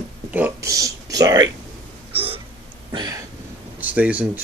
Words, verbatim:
Oops, sorry. Stays in